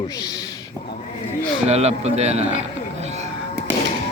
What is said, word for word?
Lalapod yan na.